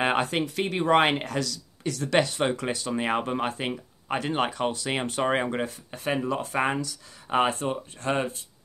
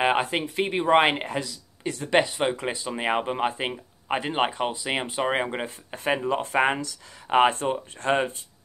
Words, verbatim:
Uh, I think Phoebe Ryan has is the best vocalist on the album. I think I didn't like Halsey. I'm sorry, I'm going to offend a lot of fans. Uh, I thought her